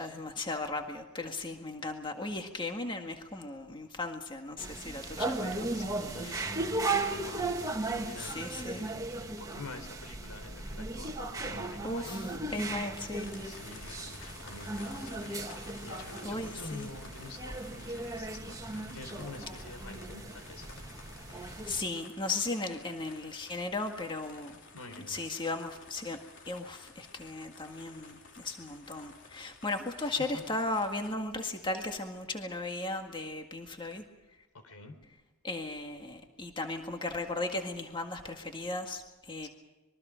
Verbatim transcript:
es demasiado rápido, pero sí, me encanta. Uy, es que Eminem es como mi infancia, no sé si la tuya. Sí, sí. Uf, Eminem, sí. Uy, sí. Sí, no sé si en el, en el género, pero sí, sí, vamos. Sí, uf, es que también es un montón. Bueno, justo ayer estaba viendo un recital que hace mucho que no veía de Pink Floyd. Eh, y también como que recordé que es de mis bandas preferidas. Eh,